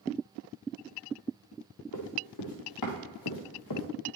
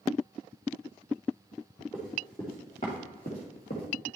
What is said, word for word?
(no speech)